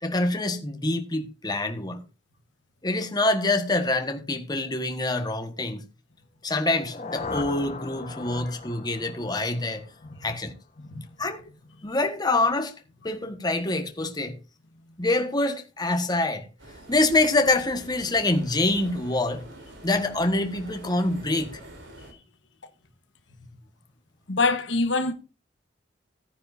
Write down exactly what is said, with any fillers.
The corruption is deeply planned one. It is not just the random people doing the wrong things. Sometimes the whole groups works together to hide their actions. And when the honest people try to expose them, they are pushed aside. This makes the corruption feels like a giant wall that ordinary people can't break. But even